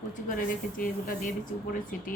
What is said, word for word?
কুচি করে রেখেছি, এগুলো দিয়ে দিচ্ছি উপরে ছিটিয়ে।